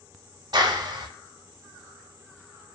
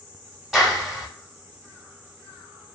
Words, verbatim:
(no speech)